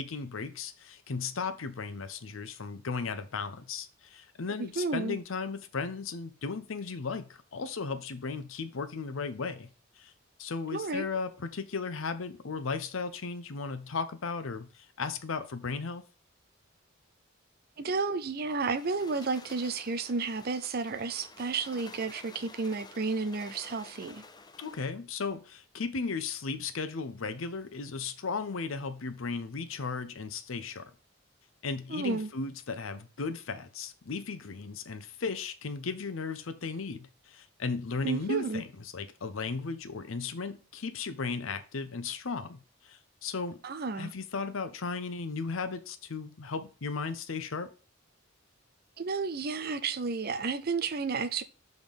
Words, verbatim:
taking breaks can stop your brain messengers from going out of balance. And then Hmm. spending time with friends and doing things you like also helps your brain keep working the right way. So, All is right. there a particular habit or lifestyle change you want to talk about or ask about for brain health? You know, yeah, I really would like to just hear some habits that are especially good for keeping my brain and nerves healthy. Okay, so keeping your sleep schedule regular is a strong way to help your brain recharge and stay sharp. And eating Hmm. foods that have good fats, leafy greens, and fish can give your nerves what they need. And learning new Mm-hmm. things like a language or instrument keeps your brain active and strong. So, have Ah, you thought about trying any new habits to help your mind stay sharp? you know, yeah, actually, I've been trying to exercise